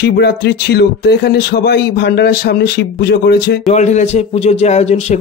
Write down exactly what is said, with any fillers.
শিবরাত্রি ছিল, তো এখানে সবাই ভান্ডারের সামনে শিব পুজো করেছে, জল ঢেলেছে, পুজোর যে আয়োজন সে